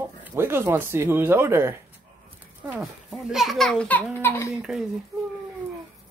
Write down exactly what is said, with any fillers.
Wiggles wants to see who's older. Huh, I wonder if she goes. Uh, being crazy.